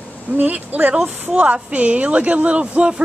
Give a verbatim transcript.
Meet little Fluffy. Look at little Fluffer.